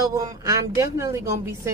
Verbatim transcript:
of them. I'm definitely going to be sending